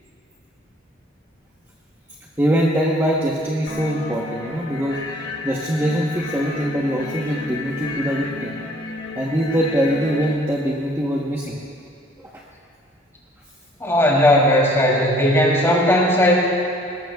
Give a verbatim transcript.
Even that is why justice is so important, you know, because justice doesn't fix everything, but it also gives dignity to the victim. And this is the tragedy when the dignity was missing. Oh, I love that kind of thing, and sometimes I